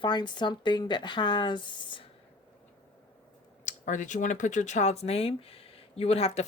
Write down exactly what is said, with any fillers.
find something that has, or that you want to put your child's name, you would have to